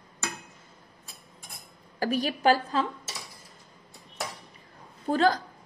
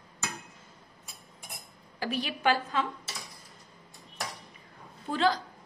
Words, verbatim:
अभी ये पल्प हम पूरा